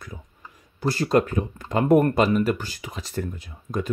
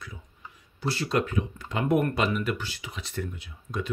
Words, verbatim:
필요. 부식과 필요. 반복받는데 부식도 같이 되는 거죠. 그러니까